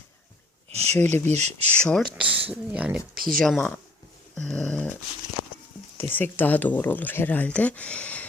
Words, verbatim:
şöyle bir şort, yani pijama e, desek daha doğru olur herhalde.